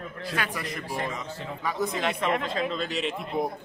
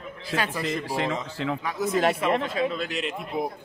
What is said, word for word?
senza cibola. Se non, se non, ma così li stavo facendo vedere tipo